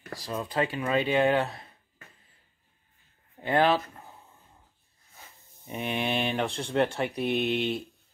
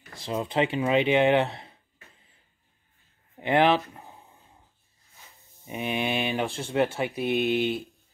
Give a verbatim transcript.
So I've taken radiator out, and I was just about to take the